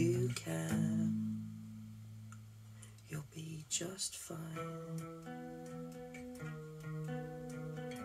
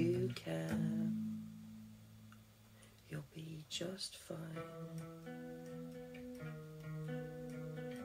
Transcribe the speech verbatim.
You can, you'll be just fine.